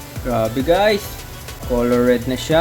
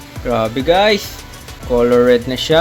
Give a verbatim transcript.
Grabe guys. Color red na siya.